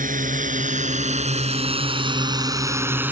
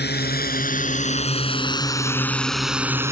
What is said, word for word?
(no speech)